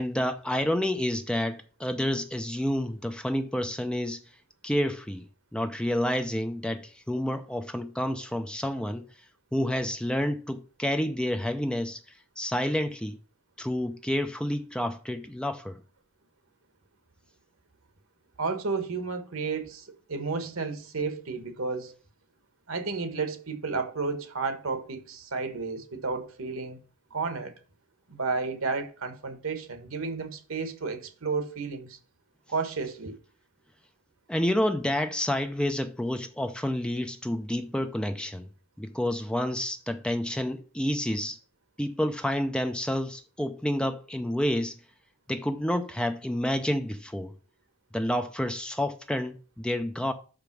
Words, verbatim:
And the irony is that others assume the funny person is carefree, not realizing that humor often comes from someone who has learned to carry their heaviness silently through carefully crafted laughter. Also, humor creates emotional safety because I think it lets people approach hard topics sideways without feeling cornered by direct confrontation, giving them space to explore feelings cautiously. And you know, that sideways approach often leads to deeper connection because once the tension eases, people find themselves opening up in ways they could not have imagined before. The laughter softened their guard,